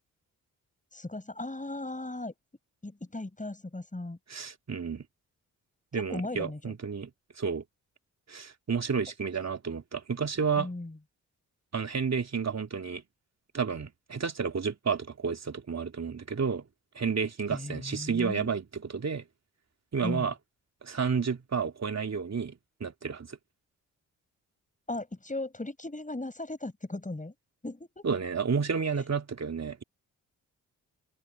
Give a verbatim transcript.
菅さん、ああ、い、いたいた、菅さん。うん。で結構も、いや、前だね、じゃあ。本当に、そう、面白い仕組みだなと思った。昔は、うん。あの、返礼品が本当に、多分、下手したらごじゅっパーセントとか超えてたとこもあると思うんだけど、返礼品へ合戦しすぎはやばいえ。ってことで、今うん。はさんじゅっパーセントを超えないようになってるはず。あ、一応取り決めがなされたってことね。そうだね。あ面白みはなくなったけどね。